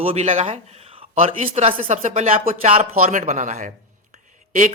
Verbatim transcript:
वो भी लगा है। और इस तरह से सबसे पहले आपको चार फॉर्मेट बनाना है। एक